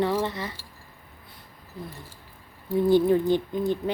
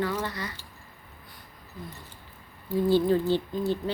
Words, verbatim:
น้องล่ะคะหงุดหงิดหงุดหงิดหงุดหงิดไหม